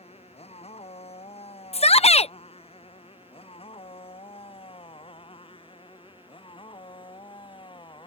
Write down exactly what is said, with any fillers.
Stop it!